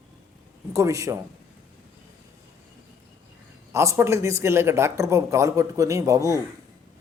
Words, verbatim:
ఇంకో విషయం, హాస్పిటల్కి తీసుకెళ్ళాక డాక్టర్ బాబు కాలు పట్టుకొని, బాబు